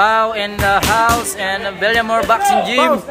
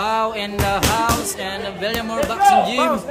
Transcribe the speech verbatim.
Wow in the house and Villamore Boxing Gym.